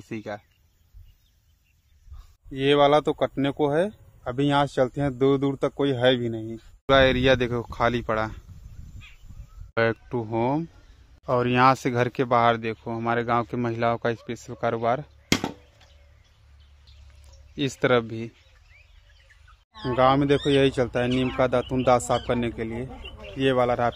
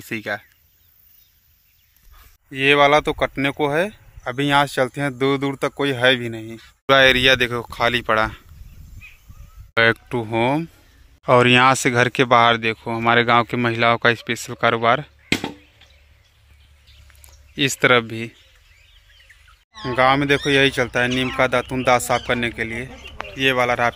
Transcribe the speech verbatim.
इसी का। ये वाला तो कटने को है। अभी यहाँ से चलते हैं, दूर दूर तक कोई है भी नहीं, पूरा एरिया देखो खाली पड़ा। Back to home. और यहाँ से घर के बाहर देखो हमारे गांव की महिलाओं का स्पेशल कारोबार। इस तरफ भी गांव में देखो यही चलता है, नीम का दातुन दांत साफ करने के लिए। ये वाला रहा